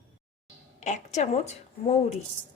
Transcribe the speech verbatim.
এক চামচ মৌরি,